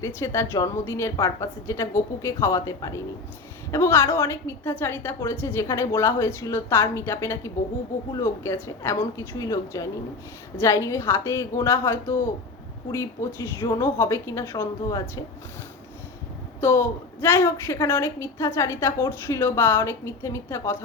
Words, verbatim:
পেছে তার জন্মদিনের পারপাসে, যেটা গপুকে খাওয়াতে পারেনি। এবং আরও অনেক মিথ্যাচারিতা করেছে, যেখানে বলা হয়েছিল তার মিটআপে নাকি বহু বহু লোক গেছে, এমন কিছুই লোক যায়নি যায়নি ওই হাতে গোনা হয়তো কুড়ি পঁচিশ জনও হবে কিনা সন্দেহ আছে। তো যাই হোক, সেখানে অনেক মিথ্যাচারিতা করছিল বা অনেক মিথ্যে মিথ্যা কথা